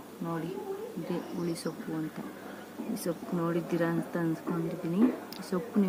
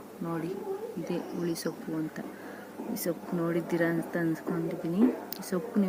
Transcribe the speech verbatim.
ನೋಡಿ ಇದೇ ಹುಳಿ ಸೊಪ್ಪು ಅಂತ. ಈ ಸೊಪ್ಪು ನೋಡಿದ್ದೀರಾ ಅಂತ ಅನ್ಸ್ಕೊಂಡಿದ್ದೀನಿ. ಈ ಸೊಪ್ಪು